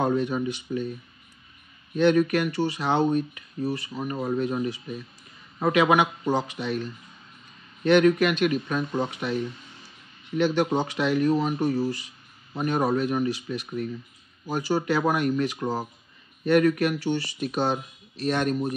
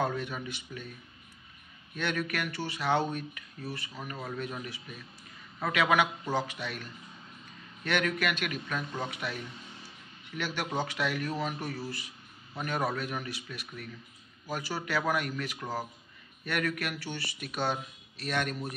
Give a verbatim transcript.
always on display. Here you can choose how it use on always on display. Now tap on a clock style. Here you can see different clock style. Select the clock style you want to use on your always on display screen. Also tap on a image clock. Here you can choose sticker, A R emoji.